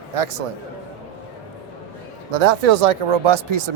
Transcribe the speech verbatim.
Excellent. Now that feels like a robust piece of